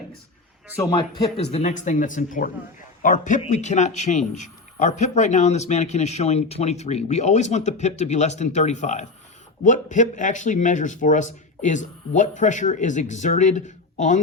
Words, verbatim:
things. So my P I P is the next thing that's important. Our P I P we cannot change. Our P I P right now on this mannequin is showing twenty-three. We always want the P I P to be less than thirty-five. What P I P actually measures for us is what pressure is exerted on